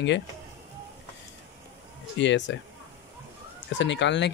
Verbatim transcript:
ये ऐसे ऐसे निकालने